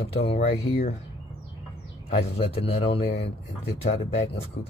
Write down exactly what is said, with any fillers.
on right here. I just left the nut on there and, and zip tied it back and screwed the